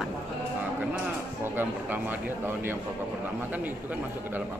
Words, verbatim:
Nah, karena program pertama dia tahun yang program pertama kan itu kan masuk ke dalam